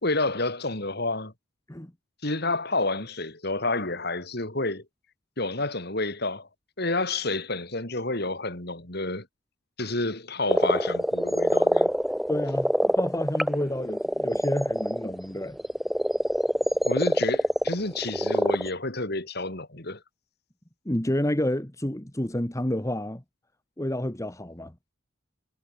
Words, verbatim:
味道比较重的话，其实它泡完水之后，它也还是会有那种的味道，而且它水本身就会有很浓的，就是泡发香菇的味道这样。对啊，泡发香菇味道有有些还蛮浓的。我是觉得，就是其实我也会特别挑浓的。你觉得那个煮煮成汤的话，味道会比较好吗？